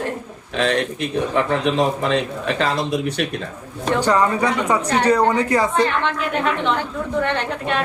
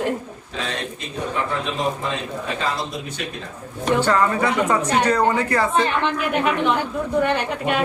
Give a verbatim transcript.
আপনার জন্য মানে একটা আনন্দের বিষয় কিনা? আচ্ছা, আমি জানতে চাচ্ছি যে অনেকে আছে